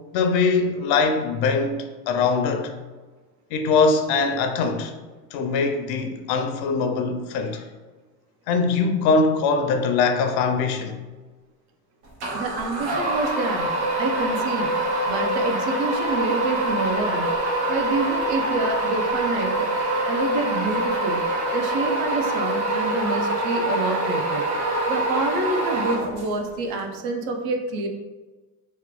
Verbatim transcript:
The way life bent around it, it was an attempt to make the unfilmable felt. And you can't call that a lack of ambition. The ambition was there, I concede, but the execution made it memorable. By giving it a definite, and it did beautiful. The shape and the sound and the mystery evaporated. The horror in the book was the absence of a clear